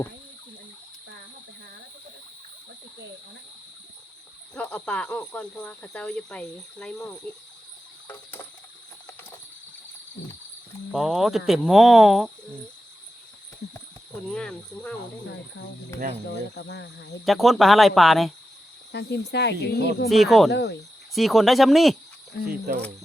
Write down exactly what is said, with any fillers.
เขาเอาปลาออกก่อนเพราะว่าเขาเจ้าจะไปไล่หม้ออีกปอจะเต็มหม้อผลงานซุ้มเฮาได้หน่อยเขาเด็กโดยแล้วก็มาหายจะคนไปหาไล่ปลาเนี่ยทางทีมชาติมีผู้มาเลยสี่คนได้ช้ำนี่สี่โต